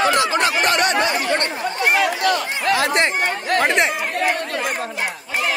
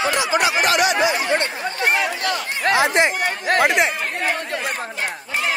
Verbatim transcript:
అదే పడితే